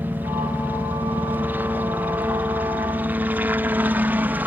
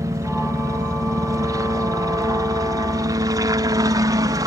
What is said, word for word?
(no speech)